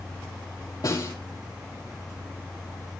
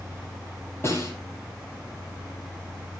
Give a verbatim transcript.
(no speech)